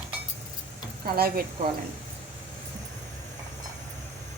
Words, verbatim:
కళాయి పెట్టుకోవాలండి.